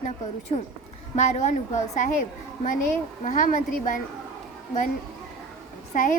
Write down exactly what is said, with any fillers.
પ્રયત્ન કરું છું. મારો અનુભવ સાહેબ, મને મહામંત્રી બન બન સાહેબ